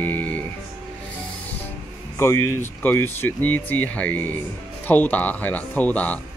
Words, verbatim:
據據說呢支係偷打係啦，偷打。